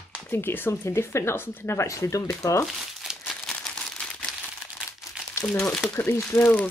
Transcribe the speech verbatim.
I think it's something different, not something I've actually done before. And now let's look at these drills.